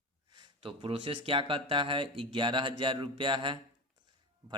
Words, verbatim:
तो प्रोसेस क्या कहता है, ग्यारह हज़ार रुपया है